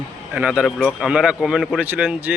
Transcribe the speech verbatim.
Another blog. আপনারা comment করেছিলেন যে